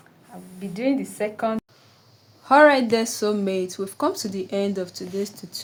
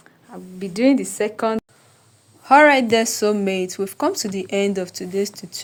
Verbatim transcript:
I'll be doing the second. Alright there, soulmates, we've come to the end of today's tutorial.